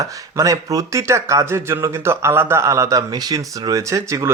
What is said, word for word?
মানে প্রতিটা কাজের জন্য কিন্তু আলাদা আলাদা মেশিনস রয়েছে যেগুলো